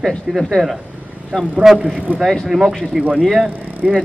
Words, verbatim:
Τη Δευτέρα, σαν πρώτους που θα έχει στριμώξει στη γωνία, είναι